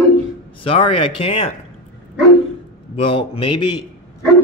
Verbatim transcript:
Sorry, I can't. Well, maybe